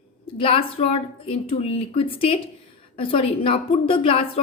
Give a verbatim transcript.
glass rod into liquid state. Uh, sorry, now put the glass rod